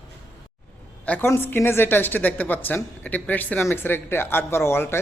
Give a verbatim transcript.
এখন স্ক্রিনে যে টাইলসটি দেখতে পাচ্ছেন এটি প্রেট সিরামিক্সের একটি আট বারো ওয়াল টাইলস।